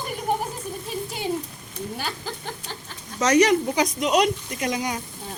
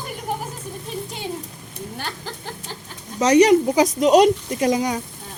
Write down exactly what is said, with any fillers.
Bayan, bukas doon. Teka lang ha. Ah.